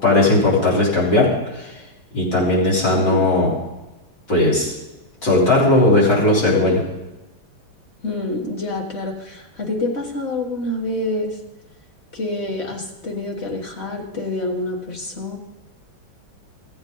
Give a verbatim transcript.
parece importarles cambiar y también es sano pues soltarlo o dejarlo ser dueño. Mm, ya, claro. ¿A ti te ha pasado alguna vez que has tenido que alejarte de alguna persona?